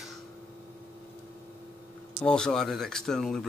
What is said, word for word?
I've also added external lubrication